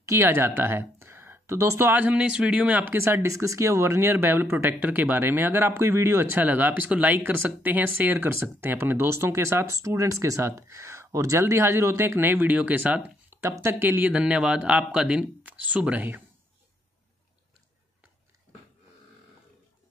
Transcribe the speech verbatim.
किया जाता है। तो दोस्तों आज हमने इस वीडियो में आपके साथ डिस्कस किया वर्नियर बेवल प्रोटेक्टर के बारे में। अगर आपको ये वीडियो अच्छा लगा आप इसको लाइक कर सकते हैं, शेयर कर सकते हैं अपने दोस्तों के साथ, स्टूडेंट्स के साथ, और जल्दी हाजिर होते हैं एक नए वीडियो के साथ। तब तक के लिए धन्यवाद। आपका दिन शुभ रहे।